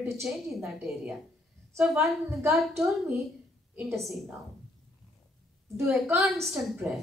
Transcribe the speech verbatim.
to change in that area. So when God told me, intercede now. Do a constant prayer.